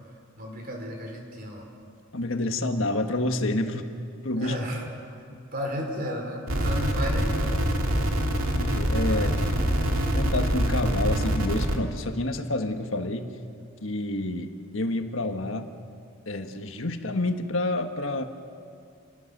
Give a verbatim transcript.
Uma brincadeira que a gente tinha lá. Uma brincadeira saudável pra você, né? Pro, pro bicho. Pra gente era, né? Não, não era ainda. É, contato com um cavalo, assim, com dois, pronto. Só tinha nessa fazenda que eu falei que eu ia pra lá é, justamente pra, pra